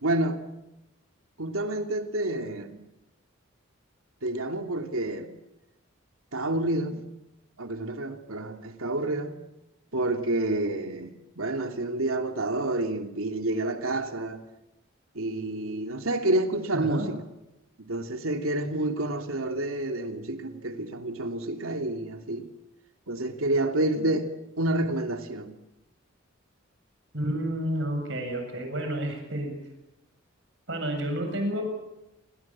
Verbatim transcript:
Bueno, justamente te, te llamo porque está aburrido, aunque suene feo, pero ajá, está aburrido porque, bueno, ha sido un día agotador y, y llegué a la casa y no sé, quería escuchar música. Ajá. Entonces sé que eres muy conocedor de, de música, que escuchas mucha música y así. Entonces quería pedirte una recomendación. Mm, ok, ok. Bueno, este, pana, yo no tengo